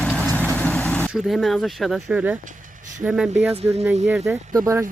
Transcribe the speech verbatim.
Şurada hemen az aşağıda şöyle şu hemen beyaz görünen yerde, bu da baraj